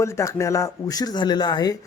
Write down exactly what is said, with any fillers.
टाकण्याला उशीर झालेला आहे.